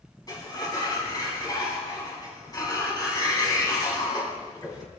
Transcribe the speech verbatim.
(no speech)